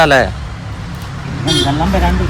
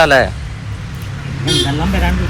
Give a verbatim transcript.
അല്ലേ?